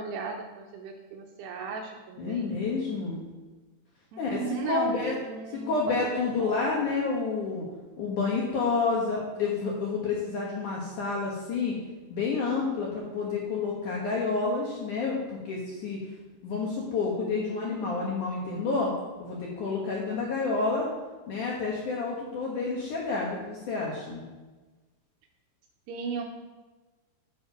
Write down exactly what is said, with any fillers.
olhada para você ver o que você acha também. É mesmo? É, se couber, se couber tudo lá, né? O, o banho tosa, eu, eu vou precisar de uma sala assim, bem ampla, para poder colocar gaiolas, né? Porque se, vamos supor, cuidei de um animal, o animal internou, eu vou ter que colocar ele dentro da gaiola, né? Até esperar o tutor dele chegar. O que você acha? Sim, eu